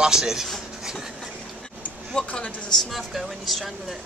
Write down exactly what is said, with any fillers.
Acid. What colour does a Smurf go when you strangle it?